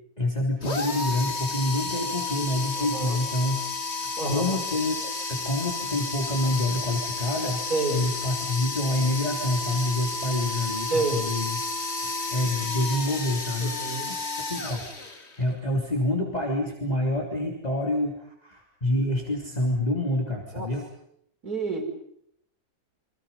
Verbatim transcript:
essa bipolar é grande porque ninguém tem controle na agricultura. Então, como tem, como tem pouca mão de obra qualificada, eles facilitam a imigração, sabe, dos outros países ali, para poder é, desenvolver, sabe? É, é o segundo país com maior território de extensão do mundo, cara, sabia? Nossa. E